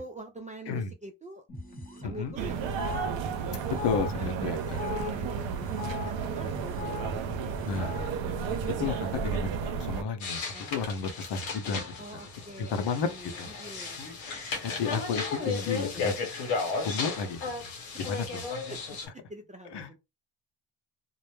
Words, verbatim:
Waktu main musik itu sambil Mhm. ikut Betul sebenarnya. Nah, itu yang Kakak ingin sama lagi, itu orang berprestasi juga gitu kan, Oke. pintar banget gitu, Mhm. tapi aku itu tinggi gitu kan, kumlot lagi, gimana tuh? Jadi terharu.